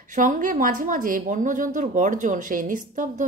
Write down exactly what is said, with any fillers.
সঙ্গে মাঝে মাঝে বন্যজন্তুর গর্জন সেই নিস্তব্ধ